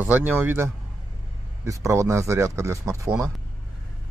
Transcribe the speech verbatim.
Заднего вида беспроводная зарядка для смартфона.